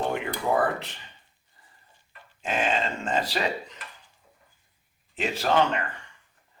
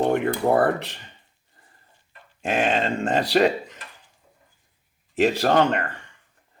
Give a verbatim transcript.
Follow your guards, and that's it. It's on there.